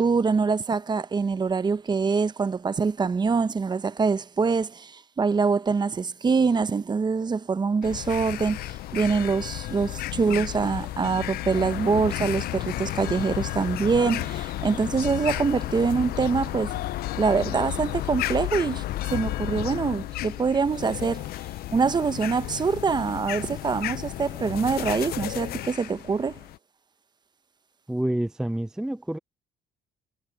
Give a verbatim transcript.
no la saca en el horario que es, cuando pasa el camión, si no la saca después, va y la bota en las esquinas, entonces se forma un desorden, vienen los, los chulos a, a romper las bolsas, los perritos callejeros también, entonces eso se ha convertido en un tema, pues la verdad bastante complejo, y se me ocurrió, bueno, ¿qué podríamos hacer? Una solución absurda, a ver si acabamos este problema de raíz, no sé a ti qué se te ocurre. Pues a mí se me ocurre